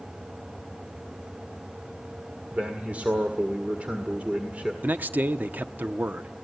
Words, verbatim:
Then he sorrowfully returned to his waiting ship. The next day they kept their word.